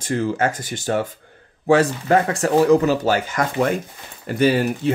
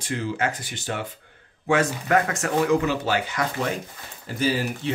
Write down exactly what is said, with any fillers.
to access your stuff. Whereas backpacks that only open up like halfway, and then you